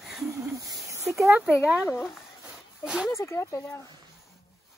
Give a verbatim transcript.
Se queda pegado. El hielo se queda pegado.